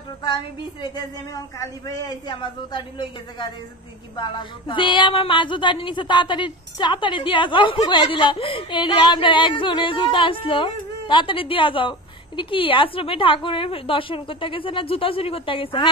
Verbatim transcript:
আমি বিছরাইতেছি আমি খালি ভাই আইছি আমার জুতাটি লই গেছে গাড়ি কি বালা জুতা যে আমার মা জুতাটি নিচে তাড়াতাড়ি তাড়াতাড়ি দিয়া যাও কই দিলাম এই যে আমরা একজনে জুতা আসলো তাড়াতাড়ি দিয়া যাও এটা কি আশ্রমে ঠাকুরের দর্শন করতে গেছে না জুতা চুরি করতে গেছে